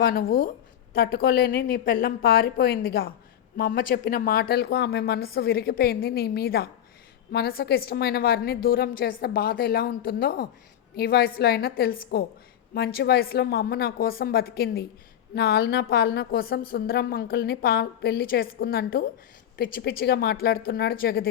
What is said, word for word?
నువ్వు తట్టుకోలేని నీ పెళ్ళం పారిపోయిందిగా. మా అమ్మ చెప్పిన మాటలకు ఆమె మనసు విరిగిపోయింది నీ మీద. మనసుకు ఇష్టమైన వారిని దూరం చేస్తే బాధ ఎలా ఉంటుందో ఈ వయసులో అయినా తెలుసుకో. మంచి వయసులో మా అమ్మ నా కోసం బతికింది. నా ఆలన పాలన కోసం సుందరం అంకుల్ని పా పెళ్లి చేసుకుందంటూ పిచ్చి పిచ్చిగా మాట్లాడుతున్నాడు జగదీష్.